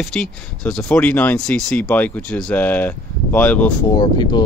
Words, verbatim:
fifty, so it's a forty-nine c c bike, which is uh, viable for people